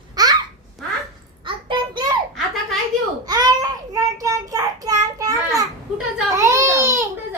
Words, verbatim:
आता काय देऊ? कुठं जाऊ?